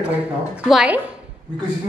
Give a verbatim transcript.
right now. Why? Because